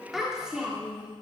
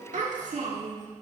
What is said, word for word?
Up ten.